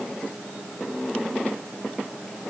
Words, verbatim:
(no speech)